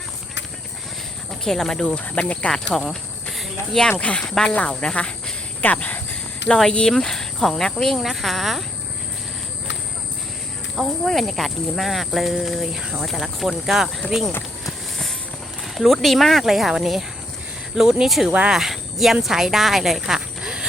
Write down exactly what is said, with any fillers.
โอเคเรามาดูบรรยากาศของเยี่ยมค่ะบ้านเหล่านะคะกับรอยยิ้มของนักวิ่งนะคะโอ้ยบรรยากาศดีมากเลยอ๋อแต่ละคนก็วิ่งรูทดีมากเลยค่ะวันนี้รูทนี้ถือว่าเยี่ยมใช้ได้เลยค่ะ